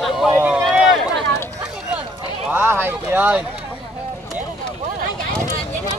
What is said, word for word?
Quá hay chị ơi.